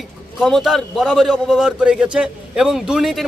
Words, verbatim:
ক্ষমতার বরাবরই অপব্যবহার করে গেছে এবং দুর্নীতির